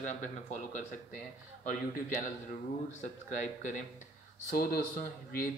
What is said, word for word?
Instagram पे हमें follow कर सकते हैं और यूट्यूब चैनल ज़रूर सब्सक्राइब करें। सो दोस्तों ये